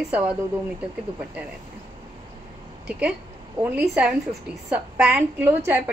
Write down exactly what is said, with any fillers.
सवा दो दो मीटर के दुपट्टे रहते हैं, ठीक है। Only seven fifty. पैंट लो चाहे